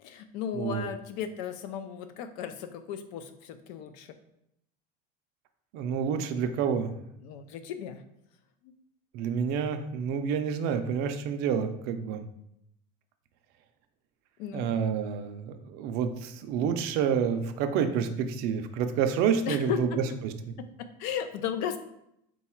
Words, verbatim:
Ну, а Вот. тебе-то самому вот как кажется, какой способ всё-таки лучше? Ну, лучше для кого? Ну, для тебя. Для меня, ну, я не знаю, понимаешь, в чём дело, как бы. Ну. Э, вот лучше в какой перспективе? В краткосрочной или в долгосрочной? В долгос